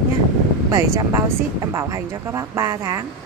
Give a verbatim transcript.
nhá. bảy trăm bao ship em bảo hành cho các bác ba tháng.